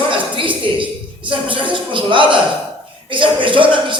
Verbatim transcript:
tristes, esas personas desconsoladas, esas personas